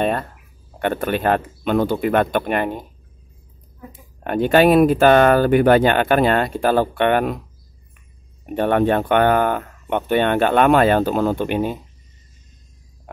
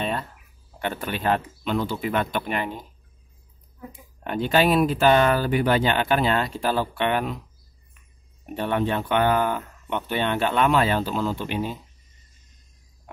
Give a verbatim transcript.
ya, agar terlihat menutupi batoknya ini. Nah, jika ingin kita lebih banyak akarnya, kita lakukan dalam jangka waktu yang agak lama ya untuk menutup ini.